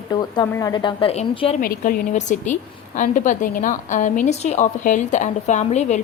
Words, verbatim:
to Tamil Nadu Doctor M G R Medical University and பார்த்தீங்கன்னா Ministry of Health and Family Welfare